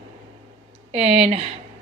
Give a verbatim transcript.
And